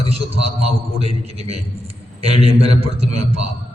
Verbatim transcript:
പരിശുദ്ധാത്മാവ് കൂടെ ഇരിക്കണമേ. ഏഴെയും ബലപ്പെടുത്തണമേപ്പാ.